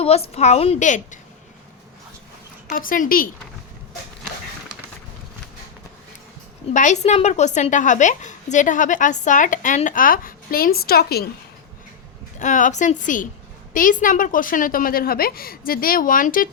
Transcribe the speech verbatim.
was found dead. Option D. বাইশ নম্বর কোশ্চেনটা হবে যেটা হবে আ shirt and a plain stocking, option C. তেইশ নম্বর কোশ্চেনে তোমাদের হবে যে দে ওয়ান্টেড